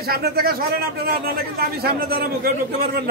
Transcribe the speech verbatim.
সামনে থেকে সরেন আপনারা, নাহলে কিন্তু আমি সামনে দাঁড়াবো, কেউ ঢুকতে পারবেন না।